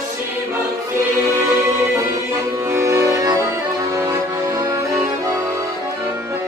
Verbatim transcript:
(no speech)